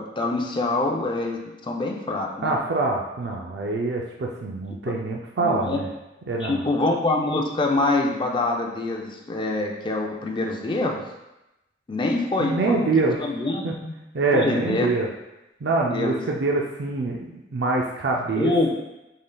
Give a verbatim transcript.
Capital inicial é, são bem fracos. Né? Ah, fraco. Não, aí é tipo assim, não tem nem o que falar, né? É, tipo, vão com a música mais badalada deles, é, que é o Primeiros Erros, nem foi. Nem Deus. É, nem Deus. Não, a música dele assim, mais cabeça.